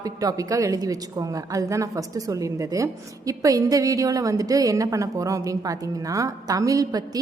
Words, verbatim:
Topic டாப்பிக்காக எழுதி வச்சுக்கோங்க. அதுதான் நான் ஃபஸ்ட்டு சொல்லியிருந்தது. இப்போ இந்த வீடியோவில் வந்துட்டு என்ன பண்ண போகிறோம் அப்படின்னு பார்த்தீங்கன்னா, தமிழ் பற்றி